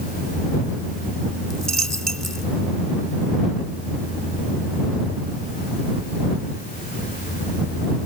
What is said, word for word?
(no speech)